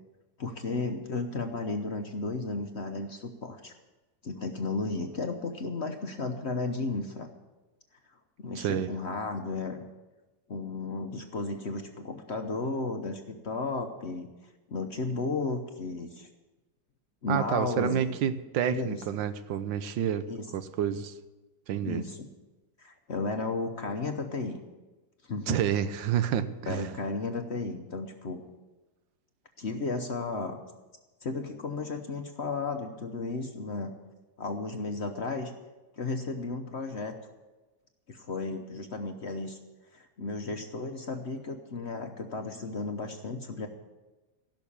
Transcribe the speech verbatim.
Porque eu trabalhei durante dois anos na área de suporte de tecnologia, que era um pouquinho mais puxado para a área de infra. Mexer com Sei. hardware, com dispositivos tipo computador, desktop, notebooks, Ah, tá. Você era mouse, meio que tudo técnico, isso. né? Tipo, mexia com Isso, as coisas. Entendi. isso. Eu era o carinha da T I. Sei. Eu era o carinha da T I. Então, tipo, tive essa. Sendo que, como eu já tinha te falado e tudo isso, né, há alguns meses atrás, que eu recebi um projeto, que foi justamente era isso. Meu gestor, ele sabia que eu tinha, que eu estava estudando bastante sobre